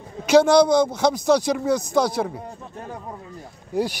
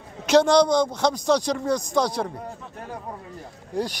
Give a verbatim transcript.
كان خمسطاش مية ستطاش مية. ثلاثة آلاف وأربعمية.